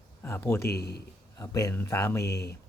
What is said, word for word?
ผู้ที่เป็นสามี